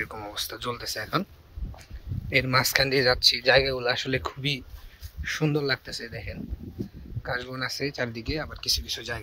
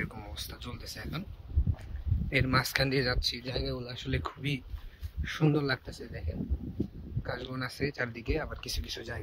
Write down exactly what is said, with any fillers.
এরকম অবস্থা চলতেছে এখন। এর মাঝখান দিয়ে যাচ্ছি, জায়গাগুলো আসলে খুবই সুন্দর লাগতেছে। দেখেন কাশবন আছে চারদিকে, আবার কিছু কিছু জায়গা